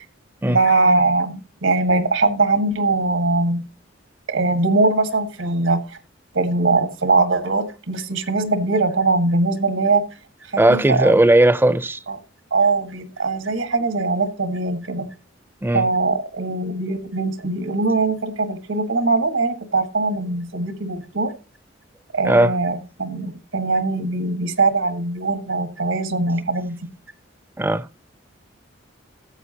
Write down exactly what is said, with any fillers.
ده مم. يعني ما يبقى حد عنده آه، ضمور مثلا في ال في ال في العضلات، بس مش بنسبة كبيرة طبعا، بالنسبة اللي هي آه، خفيفة أكيد أوي. قليلة خالص. اه بيبقى زي حاجة زي علاج طبيعي كده. مم. فبيقولوا لي يعني تركب الخيل وكده، معلومة يعني كنت عارفاها من صديقي دكتور. آه. آه كان كان يعني بي- بيساعد على الليونة والتوازن والحاجات دي. آه.